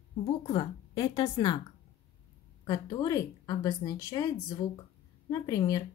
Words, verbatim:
Буква – это знак, который обозначает звук. Например,